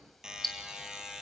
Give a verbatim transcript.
(no speech)